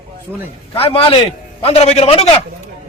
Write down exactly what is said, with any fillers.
काय माल आहे? पंधरा पैकी मांडू का?